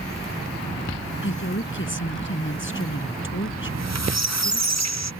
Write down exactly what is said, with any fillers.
A yoke is not an instrument of torture.